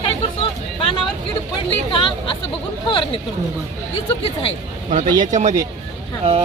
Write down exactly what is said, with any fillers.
काय करतो, पानावर कीड पडली का असं बघून फवारणी करतो. ही चुकीच आहे. आता याच्यामध्ये